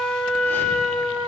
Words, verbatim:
(no speech)